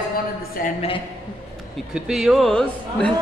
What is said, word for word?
One of the Sandman. It could be yours.